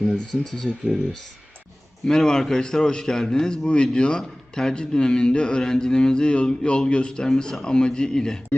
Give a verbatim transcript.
Dinlediğiniz için teşekkür ederiz. Merhaba arkadaşlar, hoş geldiniz. Bu video tercih döneminde öğrencilerimize yol, yol göstermesi amacı ile